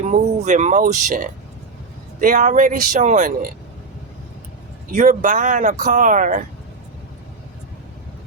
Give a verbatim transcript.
move in motion. They already showing it. You're buying a car